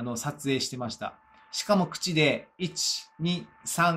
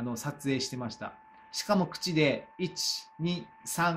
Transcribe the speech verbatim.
あの撮影してました。しかも口でいち、に、さん、